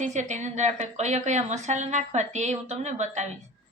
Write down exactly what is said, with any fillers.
છે તેની અંદર આપણે કયા કયા મસાલા નાખવા તે હું તમને બતાવીશ।